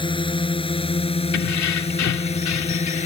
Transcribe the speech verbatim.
(no speech)